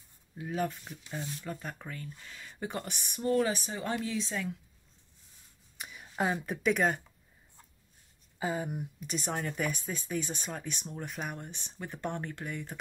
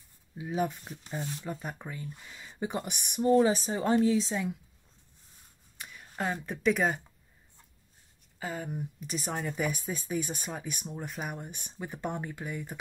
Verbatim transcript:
Love, um, love that green. We've got a smaller, so I'm using um, the bigger um, design of this. This these are slightly smaller flowers with the balmy blue, the